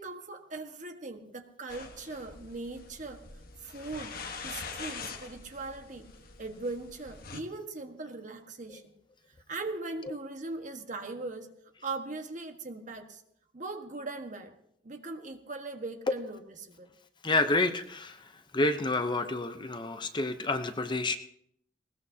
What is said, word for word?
come for everything: the culture, nature, food, history, spirituality, adventure, even simple relaxation. And when tourism is diverse, obviously its impacts, both good and bad, become equally big and noticeable. Yeah, great, great to know about your you know state, Andhra Pradesh.